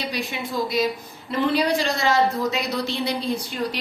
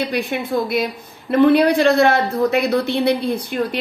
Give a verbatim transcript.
Patients हो गए। Pneumonia में चलो जरा होता है कि दो तीन दिन की हिस्ट्री होती है,